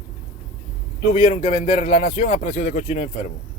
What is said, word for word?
tuvieron que vender la nación a precio de cochino enfermo.